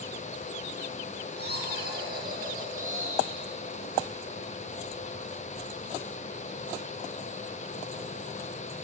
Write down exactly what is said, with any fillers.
(no speech)